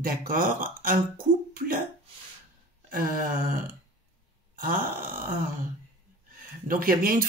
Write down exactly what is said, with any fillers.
D'accord, un couple euh, a... Donc il y a bien une